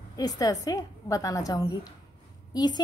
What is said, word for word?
इस तरह से बताना चाहूँगी। ई से